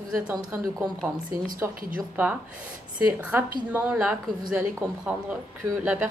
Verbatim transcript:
Vous êtes en train de comprendre, c'est une histoire qui ne dure pas. C'est rapidement là que vous allez comprendre que la personne